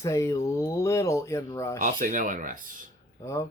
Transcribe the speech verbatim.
say little inrush. I'll say no inrush. Okay.